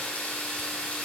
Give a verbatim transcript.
(no speech)